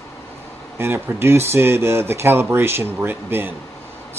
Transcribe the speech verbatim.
and it produced uh, the calibration bin.